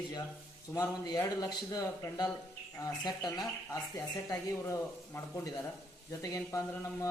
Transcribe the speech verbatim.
ಸುಮಾರು ಒಂದು ಎರಡು ಲಕ್ಷದ ಪೆಂಡಾಲ್ ಸೆಟ್ ಅನ್ನ ಆಸ್ತಿ ಅಸೆಟ್ ಆಗಿ ಇವರು ಮಾಡ್ಕೊಂಡಿದ್ದಾರೆ. ಜೊತೆಗೆ ಏನಪ್ಪಾ ಅಂದ್ರೆ ನಮ್ಮ